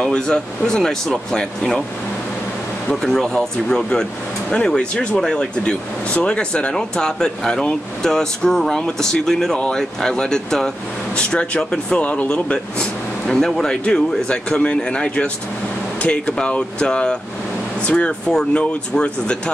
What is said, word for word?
It was a, it was a nice little plant, you know, looking real healthy, real good. Anyways, here's what I like to do. So like I said, I don't top it. I don't uh, screw around with the seedling at all. I, I let it uh, stretch up and fill out a little bit. And then what I do is I come in and I just take about uh, three or four nodes worth of the top.